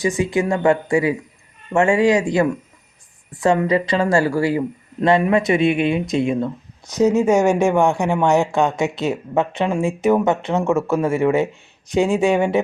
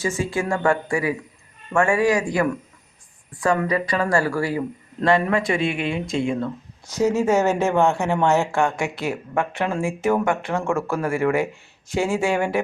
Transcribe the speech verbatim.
വിശ്വസിക്കുന്ന ഭക്തരിൽ വളരെയധികം സംരക്ഷണം നൽകുകയും നന്മ ചൊരിയുകയും ചെയ്യുന്നു. ശനിദേവൻ്റെ വാഹനമായ കാക്കയ്ക്ക് ഭക്ഷണം നിത്യവും ഭക്ഷണം കൊടുക്കുന്നതിലൂടെ ശനിദേവൻ്റെ